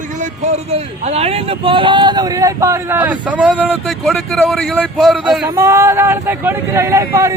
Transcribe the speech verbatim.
அது அழிந்து போகாத ஒரு இலைப்பாறுதல், சமாதானத்தை கொடுக்கிற ஒரு இலைப்பாறுதல், சமாதானத்தை கொடுக்கிற இலைப்பாறுதல்.